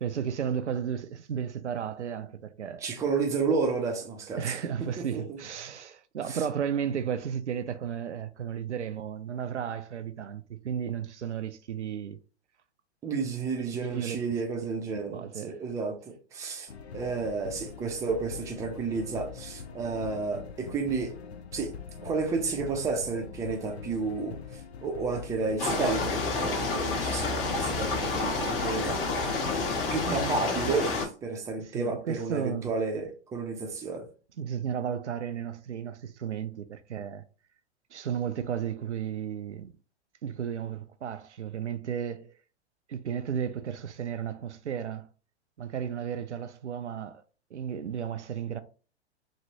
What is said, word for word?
Penso che siano due cose due- ben separate, anche perché... Ci colonizzano loro adesso, no scherzo. Ah, sì. No, però probabilmente qualsiasi pianeta con- eh, colonizzeremo non avrà i suoi abitanti, quindi non ci sono rischi di, Di, di di genocidi e cose del violenza. genere, sì, Cose... esatto. Eh, sì, questo, questo ci tranquillizza. Eh, e quindi, sì, quale pensi che possa essere il pianeta più, o, o anche il satellite, più capabile, per restare in tema, Sì, per questo un'eventuale colonizzazione? bisognerà valutare nei nostri, nei nostri strumenti, perché ci sono molte cose di cui, di cui dobbiamo preoccuparci. Ovviamente il pianeta deve poter sostenere un'atmosfera, magari non avere già la sua, ma in- dobbiamo essere in grado.